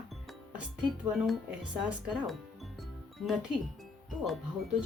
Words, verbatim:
અસ્તિત્વનો અહેસાસ કરાવો, નથી તો અભાવ તો